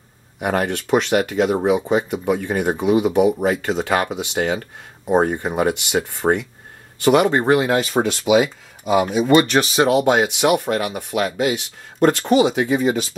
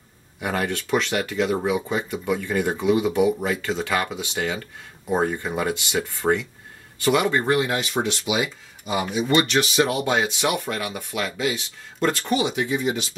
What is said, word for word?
And I just push that together real quick. The boat, you can either glue the boat right to the top of the stand, or you can let it sit free. So that'll be really nice for display. Um, it would just sit all by itself right on the flat base, but it's cool that they give you a display